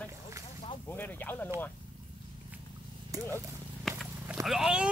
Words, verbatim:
Buông đây rồi dở lên luôn à. Đứng lử. Trời ơi.